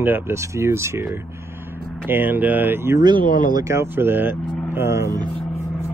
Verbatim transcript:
up this fuse here, and uh, you really want to look out for that. Um,